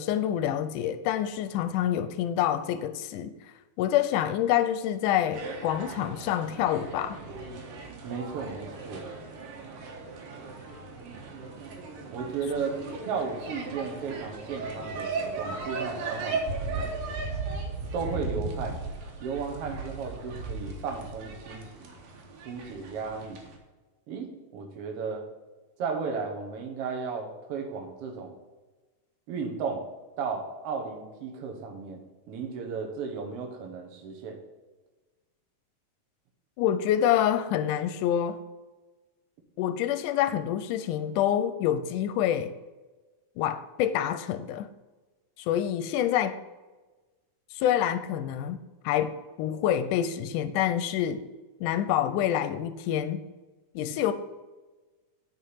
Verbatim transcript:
深入了解，但是常常有听到这个词，我在想应该就是在广场上跳舞吧。没错没错，我觉得跳舞是一件非常健康的活动，就像刚刚都会流汗，流完汗之后就可以放松心情，疏解压力。咦，我觉得在未来我们应该要推广这种运动到奥林匹克上面，您觉得这有没有可能实现？我觉得很难说。我觉得现在很多事情都有机会完被达成的，所以现在虽然可能还不会被实现，但是难保未来有一天也是有